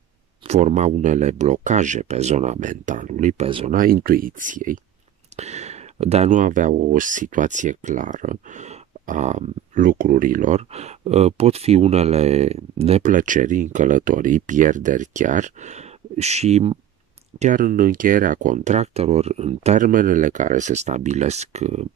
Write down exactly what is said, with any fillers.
forma unele blocaje pe zona mentalului, pe zona intuiției, dar nu avea o situație clară a lucrurilor. Pot fi unele neplăceri în călătorii, pierderi chiar, și chiar în încheierea contractelor, în termenele care se stabilesc